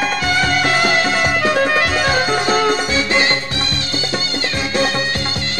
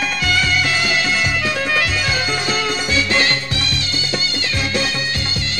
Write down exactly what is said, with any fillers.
(no speech)